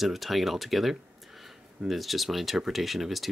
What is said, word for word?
instead of tying it all together. And that's just my interpretation of his two